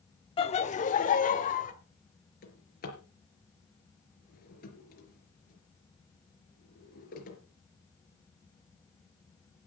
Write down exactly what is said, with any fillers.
(no speech)